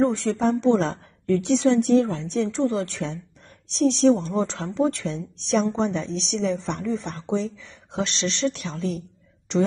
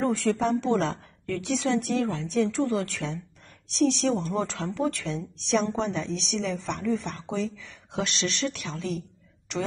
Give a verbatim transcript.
陆续颁布了与计算机软件著作权、信息网络传播权相关的一系列法律法规和实施条例，主要